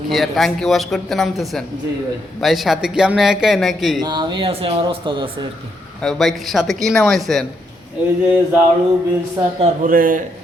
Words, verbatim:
কি ট্যাঙ্কি ওয়াশ করতে নামতেছেন? জি ভাই। ভাই সাথে কি আপনি একাই নাকি? না আমি আছি, আমার ওস্তাদ আছে আর কি। ভাই সাথে কি নামাইছেন? এই যে ঝাড়ু, বেলচা, তারপরে